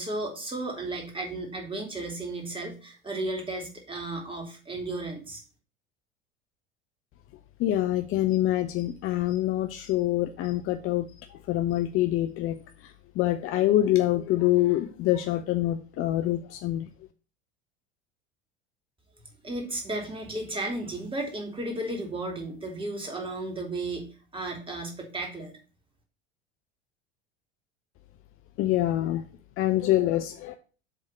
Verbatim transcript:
so so like ad- adventurous in itself, a real test uh, of endurance. Yeah, I can imagine. I'm not sure I'm cut out for a multi day trek, but I would love to do the shorter note, uh, route someday. It's definitely challenging but incredibly rewarding. The views along the way are uh, spectacular. Yeah, I'm jealous.